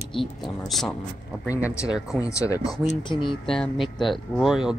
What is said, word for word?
eat them or something, or bring them to their queen so their queen can eat them, make the royal